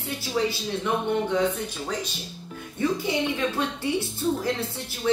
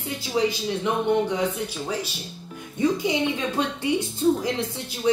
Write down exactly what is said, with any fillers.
situation is no longer a situation. You can't even put these two in a situation